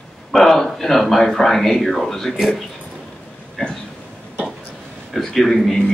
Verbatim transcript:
Well, you know, my crying eight-year-old is a gift. Yes. It's giving me